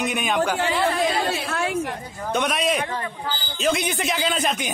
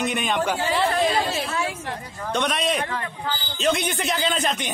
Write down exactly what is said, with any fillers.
नहीं आपका, तो बताइए योगी जी से क्या कहना चाहती हैं?